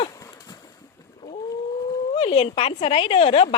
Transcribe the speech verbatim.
โอ้ยเรียนปานสไลเดอร์เด้อ